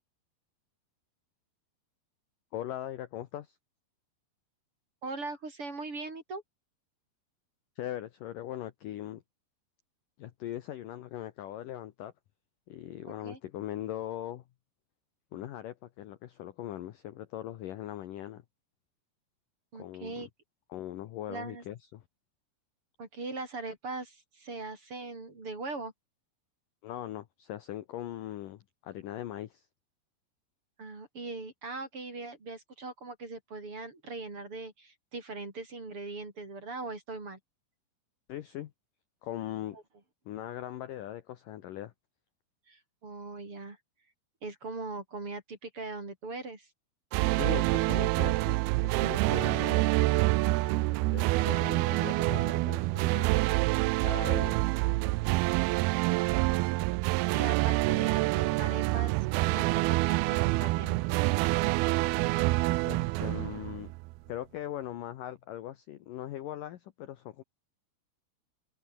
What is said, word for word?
Hola, Daira, ¿cómo estás? Hola José, muy bien, ¿y tú? Chévere, chévere. Bueno, aquí mm, ya estoy desayunando, que me acabo de levantar. Y bueno, me Ok. estoy comiendo unas arepas, que es lo que suelo comerme siempre todos los días en la mañana, Ok, con, con unos huevos y las, queso. ok, las arepas se hacen de huevo. No, no, se hacen con harina de maíz. Ah, y, ah, ok, había, había escuchado como que se podían rellenar de diferentes ingredientes, ¿verdad? ¿O estoy mal? Sí, sí, con Ok. una gran variedad de cosas en realidad. Oh, ya. Es como comida típica de donde tú eres. Sí, exactamente. Eh, la arepa. Y aparte de arepas, ¿qué comes también? Em, Creo que, bueno, más al- algo así, no es igual a eso, pero son como